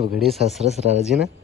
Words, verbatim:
घडी सासरा राजी ना.